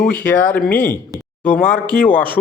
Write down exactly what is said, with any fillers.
You hear me? তোমার কি অসুখ